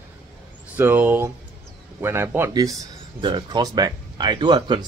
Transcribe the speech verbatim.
So when I bought this, the cross bag, I do have concern